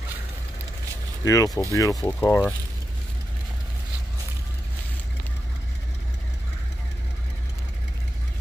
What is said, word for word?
Beautiful, beautiful car.